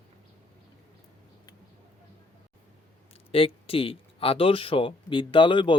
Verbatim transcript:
একটি আদর্শ বিদ্যালয় বলতে